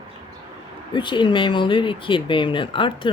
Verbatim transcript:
üç ilmeğim oluyor. iki ilmeğimden arttırıyorum.